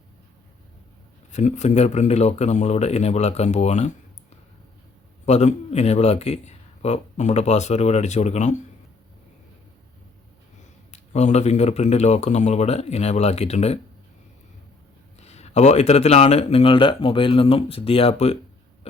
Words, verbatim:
Finger print lock നമ്മളിവിടെ enable ആക്കാൻ പോവുകയാണ്. അപ്പോൾ അതും എനേബിൾ ആക്കി. അപ്പോൾ നമ്മുടെ പാസ്വേഡ് ഇവിടെ അടിച്ചു കൊടുക്കണം. അപ്പോൾ നമ്മുടെ ഫിംഗർ പ്രിൻ്റ് ലോക്ക് നമ്മളിവിടെ എനേബിൾ ആക്കിയിട്ടുണ്ട്. അപ്പോൾ ഇത്തരത്തിലാണ് നിങ്ങളുടെ മൊബൈലിൽ നിന്നും സിദ്ധി ആപ്പ്